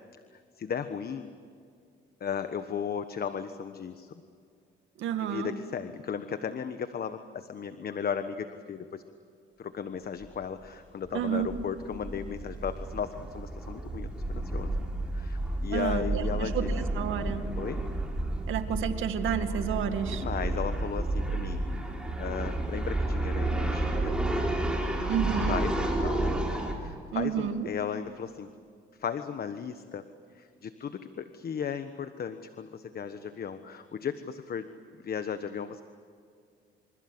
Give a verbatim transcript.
Se der ruim, hã, eu vou tirar uma lição disso, e vida que Aham. segue. Porque eu lembro que até minha amiga falava essa minha minha melhor amiga que eu fiquei depois trocando mensagem com ela, quando eu estava no Aham. aeroporto, que eu mandei mensagem pra ela, falei assim: "Nossa, aconteceu uma situação muito ruim, eu tô super ansioso". E Hã, e aí ela te ela ajuda disse nessa hora? oi? Ela consegue te ajudar nessas horas? Demais, ela falou assim pra mim, hã: "Lembra que dinheiro é importante, mas vai Uhum. juntar, faz um" Uhum. ela ainda falou assim: "Faz uma lista de tudo que pre que é importante quando você viaja de avião. O dia que você for viajar de avião, você"